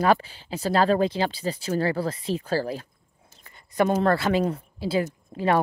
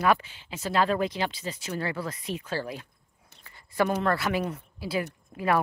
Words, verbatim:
up, and so now they're waking up to this too, and they're able to see clearly. Some of them are coming into, you know,